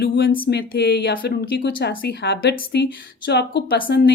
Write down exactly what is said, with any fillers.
influence में थे या फिर उनकी कुछ ऐसी हैबिट्स थी जो आपको पसंद नहीं